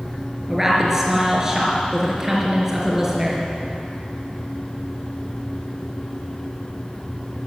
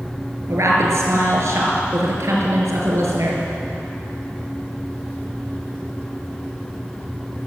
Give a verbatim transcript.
A rapid smile shot over the countenance of the listener.